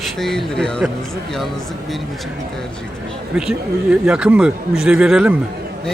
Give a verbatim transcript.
Değildir yalnızlık. Yalnızlık benim için bir tercihtir. Peki yakın mı? Müjde verelim mi?